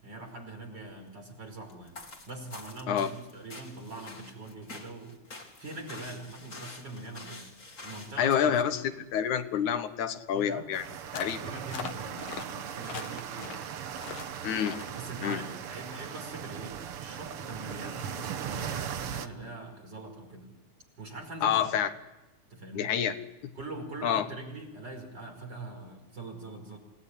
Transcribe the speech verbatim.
يعني يرى حد هناك بي- بتاع سفاري صاحبه يعني، بس عملناها اه مخصوص تقريبا، طلعنا بيتش باجي وكده و... في هناك جبال، ممكن تكون السكن مليانه جبال. المنطقه ايوه ايوه، هي اصلا بس ست تقريبا كلها منطقه صحراويه او يعني تقريبا. حاجه كده اه، حاجه كده. امم بس انت امم عارف ايه إيه قصه ال- الشط كان مليان اماكن اللي هي زلط او كده، ومش عارف انزل اه فيه. فعلا، انت دي فاهمني؟ حقيقه. كل كل ما احط اه رجلي الاقي ز- آه، فجاه زلط زلط زلط.